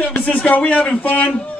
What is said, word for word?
San Francisco, are we having fun?